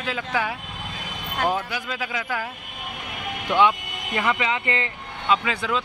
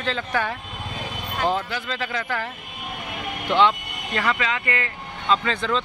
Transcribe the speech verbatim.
बजे लगता है और दस बजे तक रहता है। तो आप यहाँ पे आके अपने ज़रूरत